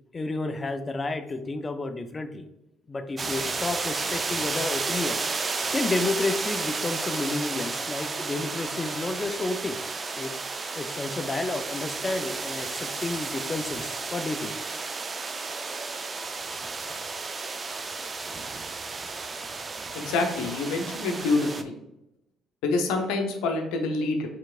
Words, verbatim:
Everyone has the right to think about differently. But if you stop respecting other opinions, then democracy becomes a meaningless. Like democracy is not just voting; it, it's also dialogue, understanding, and accepting differences. What do you think? Exactly, you mentioned it beautifully. Because sometimes political lead